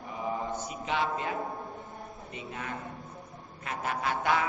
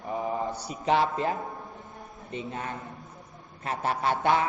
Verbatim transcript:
uh, sikap ya, dengan kata-kata